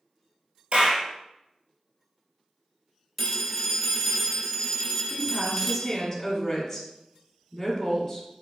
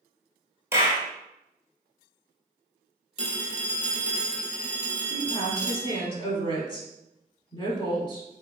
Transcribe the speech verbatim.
He passed his hand over it. No bolt,